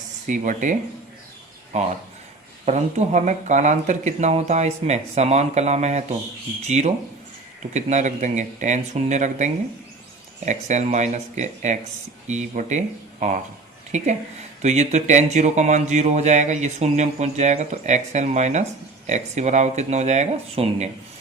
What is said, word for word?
सी बटे आर, परंतु हमें कालांतर कितना होता है इसमें, समान कला में है तो जीरो, तो कितना रख देंगे, टेन शून्य रख देंगे, एक्स एल माइनस के एक्स ई बटे आर। ठीक है, तो ये तो टेन जीरो का मान जीरो हो जाएगा, ये शून्य में पहुंच जाएगा, तो एक्स एल माइनस एक्स सी बराबर कितना हो जाएगा, शून्य।